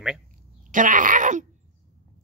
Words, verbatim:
Me? Can I have him?